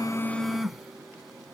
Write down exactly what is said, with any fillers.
(no speech)